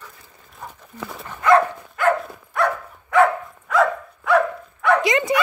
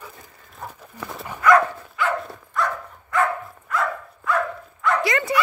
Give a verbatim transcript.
Get him, Tam.